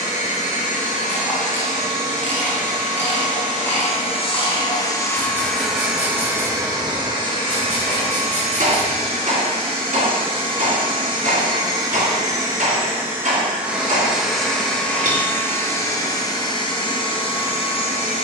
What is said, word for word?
(no speech)